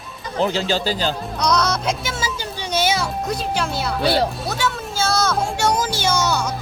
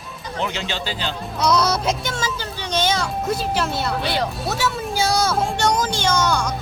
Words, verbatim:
오늘 경기 어땠냐? 어, 백 점 만점 중에요 구십 점이요. 왜요? 오 점은요 홍정훈이요